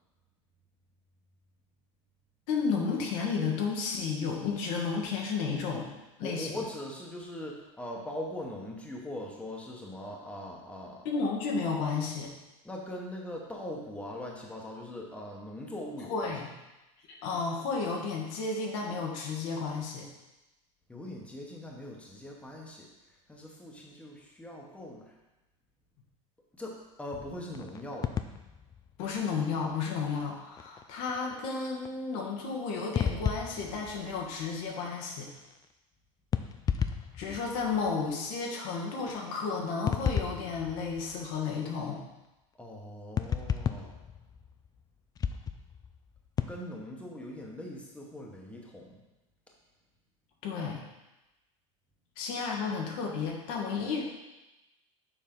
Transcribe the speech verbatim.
跟农田里的东西有，你指的农田是哪一种我我我类型？指的是就是呃，包括农具或者说是什么啊啊、跟农具没有关系。那跟那个稻谷啊乱七八糟，就是呃农作物有关系吗？会，嗯，会有点接近，但没有直接关系。有点接近，但没有直接关系。但是父亲就需要购买，这呃不会是农药吧？不是农药，不是农药，它跟农作物有点关系，但是没有直接关系，只是说在某些程度上可能会有点类似和雷同。哦，跟农作物有点类似或雷同。对，新爱它很特别，但唯一